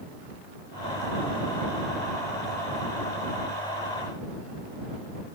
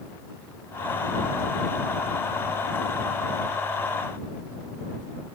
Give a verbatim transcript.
(no speech)